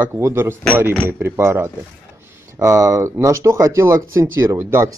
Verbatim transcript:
как водорастворимые препараты. На что хотел акцентировать. Да,